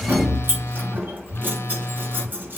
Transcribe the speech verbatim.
(no speech)